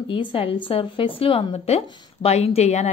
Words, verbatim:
ഈ സെൽ സർഫേസിൽ വന്നിട്ട് ബൈൻഡ് ചെയ്യാൻ